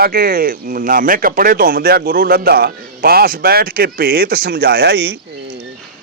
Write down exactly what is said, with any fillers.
ਕਿ ਨਾਮੇ ਕੱਪੜੇ ਧੋਵਦਿਆ ਗੁਰੂ ਲੱਦਾ ਪਾਸ ਬੈਠ ਕੇ ਭੇਤ ਸਮਝਾਇਆ ਹੀ